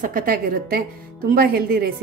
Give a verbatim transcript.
ಸಖತ್ತಾಗಿರುತ್ತೆ. ತುಂಬ healthy recipe.